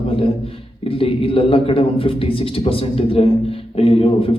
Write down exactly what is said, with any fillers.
ಆಮೇಲೆ ಇಲ್ಲಿ ಇಲ್ಲೆಲ್ಲ ಕಡೆ ಒಂದು ಫಿಫ್ಟಿ ಸಿಕ್ಸ್ಟಿ ಪರ್ಸೆಂಟ್ ಇದ್ರೆ ಅಯ್ಯೋ